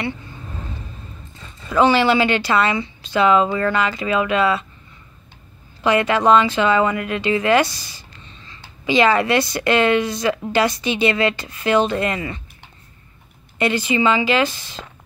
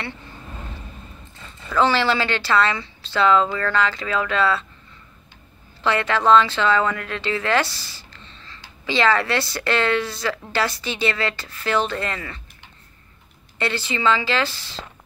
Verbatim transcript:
but only limited time, so we're not going to be able to play it that long, so I wanted to do this. But yeah, this is Dusty Divot filled in. It is humongous.